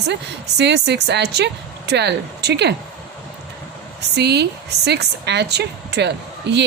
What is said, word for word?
C six H twelve, ठीक है, C six H twelve ये